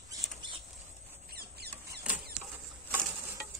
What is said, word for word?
(no speech)